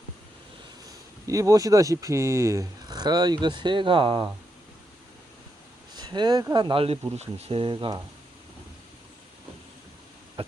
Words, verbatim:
이 보시다시피 하 이거 새가 새가 난리 부르습니다. 새가 아,